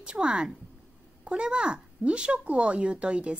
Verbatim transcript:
Which one? これはに色を言うといいです